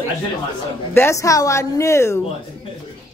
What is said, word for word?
I did it myself. That's how I knew